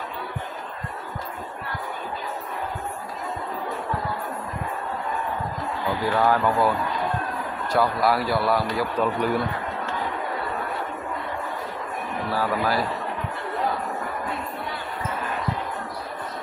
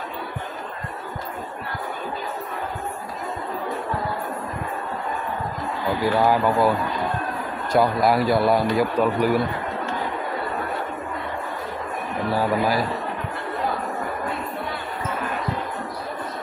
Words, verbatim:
Ở phía ra bóng vào cho lang cho lang mới giúp cho lư nữa bên nào tầm này